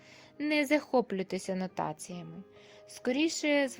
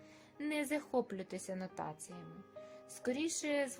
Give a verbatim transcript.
Не захоплюйтеся нотаціями. Скоріше,